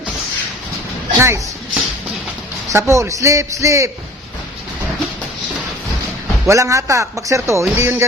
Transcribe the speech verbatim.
Nice. Sa pool. Sleep, sleep. Walang hatak. Boxer to. Hindi yun